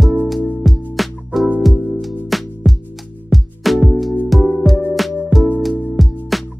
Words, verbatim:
(no speech)